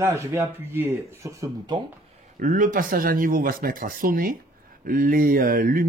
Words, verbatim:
Là, je vais appuyer sur ce bouton. Le passage à niveau va se mettre à sonner. Les euh, lumières